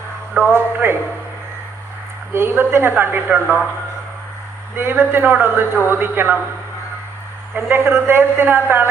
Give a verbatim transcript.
ഡോക്ടറെ, ദൈവത്തിനെ കണ്ടിട്ടുണ്ടോ? ദൈവത്തിനോടൊന്ന് ചോദിക്കണം. എൻ്റെ ഹൃദയത്തിനകത്താണ്